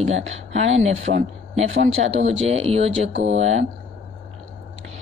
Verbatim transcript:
ॻाल्हि हाणे nephron nephron छा थो हुजे इहो जेको आहे